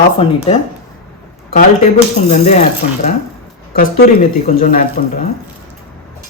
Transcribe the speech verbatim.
Of பண்ணிவிட்டு கால் table spoon வெந்தயம் add பண்ணுறேன். கஸ்தூரி மெத்தி கொஞ்சம் ஆட் பண்ணுறேன்.